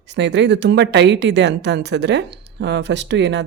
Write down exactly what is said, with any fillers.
ಸ್ನೇಹಿತರೆ ಇದು ತುಂಬ ಟೈಟ್ ಇದೆ ಅಂತ ಅನ್ಸಿದ್ರೆ ಫಸ್ಟು ಏನಾದರೂ